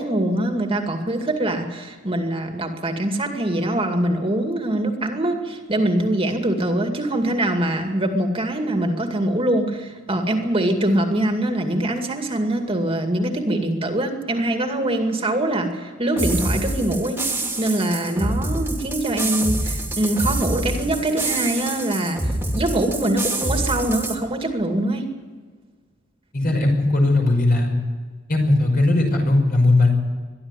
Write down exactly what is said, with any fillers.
nguồn á, người ta còn khuyến khích là mình đọc vài trang sách hay gì đó, hoặc là mình uống nước ấm á, để mình thư giãn từ từ á, chứ không thể nào mà rụp một cái mà mình có thể ngủ luôn. Ờ, em cũng bị trường hợp như anh đó, là những cái ánh sáng xanh đó từ những cái thiết bị điện tử á, em hay có thói quen xấu là lướt điện thoại trước khi ngủ ấy, nên là nó khiến cho em um, khó ngủ. Cái thứ nhất, cái thứ hai á, là giấc ngủ của mình nó cũng không có sâu nữa và không có chất lượng nữa ấy. Thực ra là em cũng có luôn, là bởi vì là em thường thường cái lướt điện thoại đâu là một lần